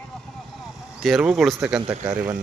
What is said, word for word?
ತೆರವುಗೊಳಿಸ್ತಕ್ಕಂಥ ಕಾರ್ಯವನ್ನು